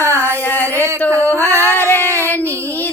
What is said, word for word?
आया रे तोहरे नी